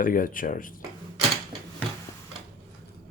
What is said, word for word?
Get charged.